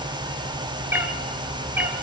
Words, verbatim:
(no speech)